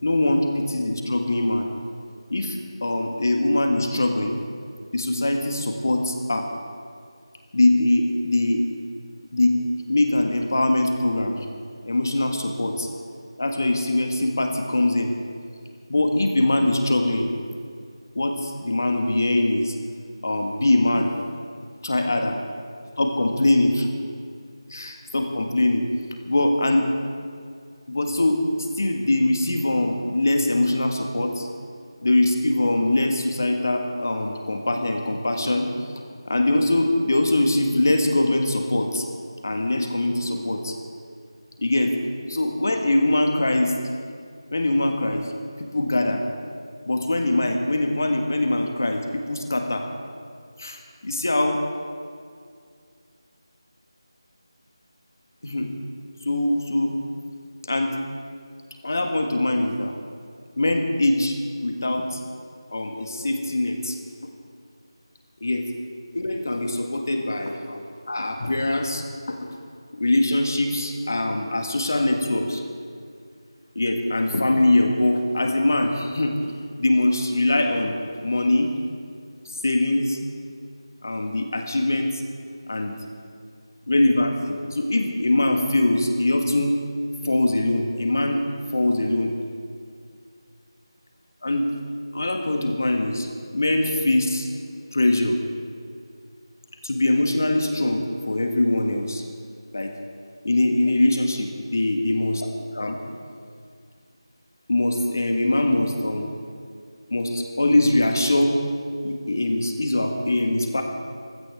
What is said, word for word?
No one pities a struggling man. If um, a woman is struggling, the society supports her. They, they, they, they make an empowerment program, emotional support. That's where you see where sympathy comes in. But if a man is struggling, what the man will be hearing is, um, be a man, try harder, stop complaining, stop complaining. But and but so still they receive um, less emotional support. They receive um, less societal um, compassion, compassion, and they also they also receive less government support and less community support. You get? So when a woman cries, when a woman cries, people gather. But when a man when a, when a, when a man cries, people scatter. You see how? so so and another point to mind is that men age without um, a safety net. Yes, women can be supported by um, our appearance, relationships, um, our social networks, yes, and family help. But as a man, they must rely on money, savings, um, the achievements, and relevancy. So if a man fails, he often falls alone. A man falls alone. And another point of mine is men face pressure to be emotionally strong for everyone else. Like in a, in a relationship, they, they must um, must um, a man must um, must always reassure his his or his partner